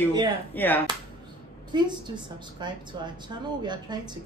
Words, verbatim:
Yeah. Yeah. Please do subscribe to our channel. We are trying to